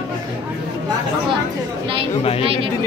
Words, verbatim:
nine, nine